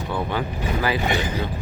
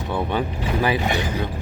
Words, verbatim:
Ovan, like this.